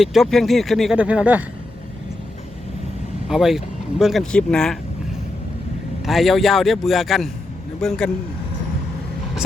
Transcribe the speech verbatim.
จบเพียงที่แค่นี้ก็ได้เพียงแล้วเด้อเอาไปเบิ่งกันคลิปนะถ่ายยาวๆเดี๋ยวเบื่อกันเบิ่งกัน